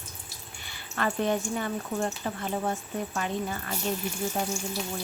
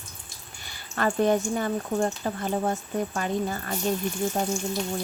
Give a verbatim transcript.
আর পেঁয়াজি না আমি খুব একটা ভালোবাসতে পারি না, আগের ভিডিওতে আমি কিন্তু বলে